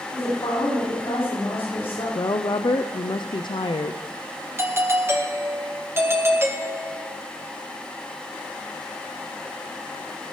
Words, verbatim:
Well, Robert, you must be tired.